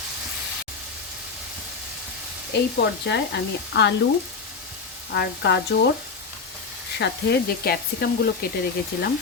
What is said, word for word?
এই পর্যায়ে আমি আলু আর গাজর সাথে যে ক্যাপসিকামগুলো কেটে রেখেছিলাম